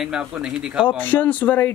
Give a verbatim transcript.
मैं आपको नहीं दिखा पाऊंगा। Options variety